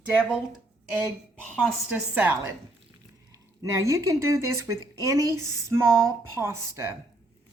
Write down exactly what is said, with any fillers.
deviled egg pasta salad. Now you can do this with any small pasta.